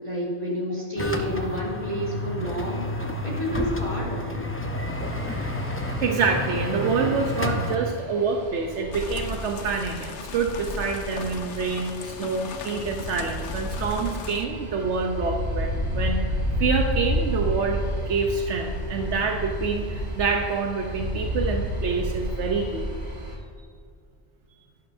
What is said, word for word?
Like when you stay in one place for long, it becomes harder. Exactly, and the world was not just a workplace, it became a companion. It stood beside them in rain, snow, heat, and silence. When storms came, the world walked with. When fear came, the world gave strength. And that between that bond between people and place is very deep.